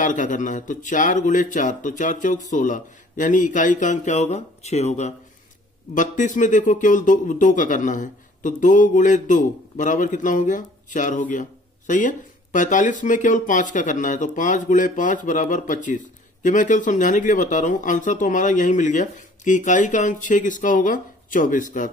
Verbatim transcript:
चार का करना है, तो चार गुणे चार, तो चार चौक सोलह, यानी इकाई का अंक क्या होगा, छह होगा। बत्तीस में देखो केवल दो, दो का करना है, तो दो गुणे दो बराबर कितना हो गया, चार हो गया, सही है। पैंतालीस में केवल पांच का करना है, तो पांच गुणे पांच बराबर पच्चीस। ये मैं केवल समझाने के लिए बता रहा हूं, आंसर तो हमारा यही मिल गया कि इकाई का अंक छह किसका होगा, चौबीस का।